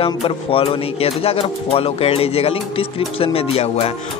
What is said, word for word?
हम पर फॉलो नहीं किया तो जाकर फॉलो कर लीजिएगा, लिंक डिस्क्रिप्शन में दिया हुआ है।